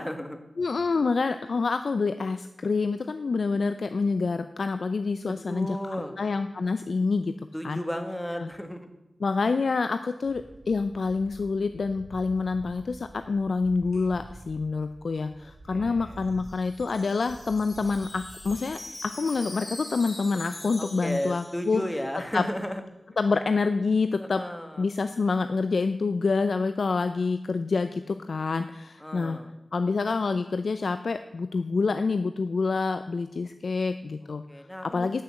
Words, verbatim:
Mhm, makanya kalau nggak aku beli es krim, itu kan bener-bener kayak menyegarkan, apalagi di suasana Jakarta Betul. yang panas ini gitu kan. Setuju banget. Nah, makanya aku tuh yang paling sulit dan paling menantang itu saat ngurangin gula sih menurutku ya. Karena Oke. makanan-makanan itu adalah teman-teman ak maksudnya aku menganggap mereka tuh teman-teman aku untuk bantu Oke, aku setuju ya. tetap tetap berenergi, tetap Heeh. bisa semangat ngerjain tugas, apalagi kalau lagi kerja gitu kan. Nah, Heeh. kalau misalkan lagi kerja capek, butuh gula nih, butuh gula, beli cheesecake gitu. Oke, nah aku Apalagi